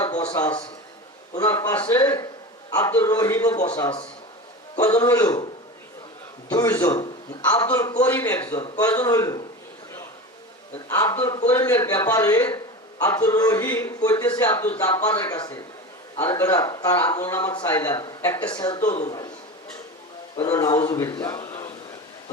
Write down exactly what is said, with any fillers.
বসা আছে, ওনার পাশে আব্দুল রহিমও বসা আছে। কয়জন হইল? দুইজন। আব্দুল করিম একজন। কয়জন হইল? আব্দুল করিমের ব্যাপারে আব্দুল রহিম কইতেছে আব্দুল জাব্বারের কাছে, আরে বেটা তার আমল নামা চাইলাম, একটা সেজদাও নাই। নাউজুবিল্লাহ।